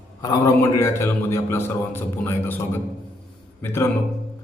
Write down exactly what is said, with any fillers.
राम राम मंडळी, या चॅनलमध्ये आपल्या सर्वांचं पुन्हा एकदा स्वागत. मित्रांनो,